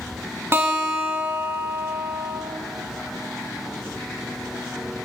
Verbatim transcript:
(no speech)